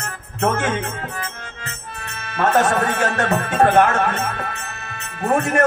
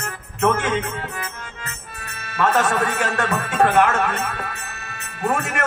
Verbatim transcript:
क्योंकि माता सबरी के अंदर भक्ति प्रगाढ़ थी। गुरु जी ने